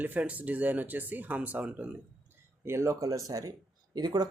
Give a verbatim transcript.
Elephants design వచ్చేసి హంస ఉంటుంది, ఎల్లో కలర్ శారీ. ఇది కూడా